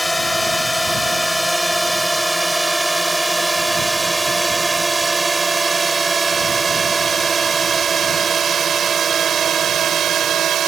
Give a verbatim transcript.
(no speech)